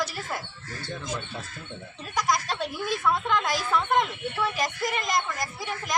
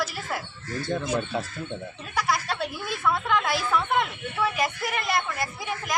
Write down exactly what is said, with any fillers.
వదిలేశారు. ఇంత కష్టం ఇన్ని సంవత్సరాలు ఐదు సంవత్సరాలు ఎటువంటి ఎక్స్పీరియన్స్ లేకుండా ఎక్స్పీరియన్స్